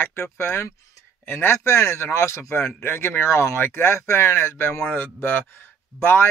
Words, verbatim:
active phone. And that phone is an awesome phone. Don't get me wrong. Like, that phone has been one of the by